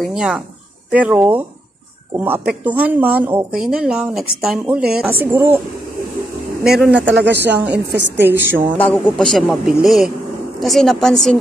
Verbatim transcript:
niya. Pero, kung maapektuhan man, okay na lang. Next time ulit. Ah, siguro, meron na talaga siyang infestation bago ko pa siya mabili. Kasi napansin